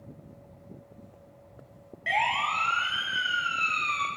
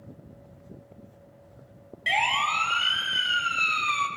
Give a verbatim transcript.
(no speech)